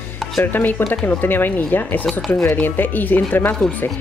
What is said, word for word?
Pero ahorita me di cuenta que no tenía vainilla. Este es otro ingrediente y entre más dulce.